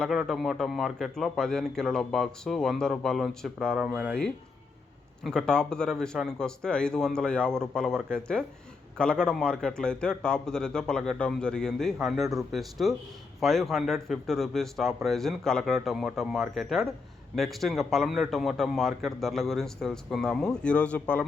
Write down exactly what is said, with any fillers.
నిలకడ టమోటా మార్కెట్లో పదిహేను కిలోల బాక్సు వంద రూపాయల నుంచి ప్రారంభమైనాయి. ఇంకా టాప్ ధర విషయానికి వస్తే ఐదు వందల యాభై రూపాయల వరకు అయితే కలకడ మార్కెట్లో అయితే టాప్ ధరతో పలకడం జరిగింది. Hundred rupees to five hundred fifty rupees top praise in Kalakada tomato marketed. Next ఇంకా పలంనేరు టమోటా మార్కెట్ ధరల గురించి తెలుసుకుందాము. ఈరోజు పలం